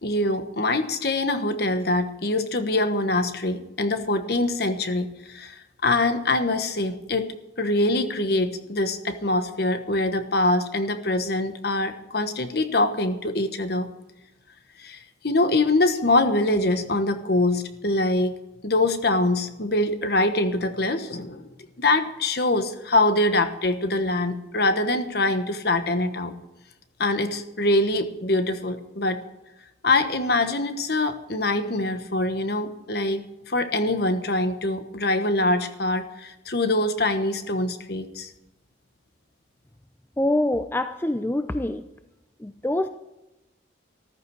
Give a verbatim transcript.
You might stay in a hotel that used to be a monastery in the fourteenth century, and I must say, it really creates this atmosphere where the past and the present are constantly talking to each other. You know, even the small villages on the coast, like those towns built right into the cliffs, that shows how they adapted to the land rather than trying to flatten it out. And it's really beautiful, but I imagine it's a nightmare for, you know, like for anyone trying to drive a large car through those tiny stone streets. Oh, absolutely. Those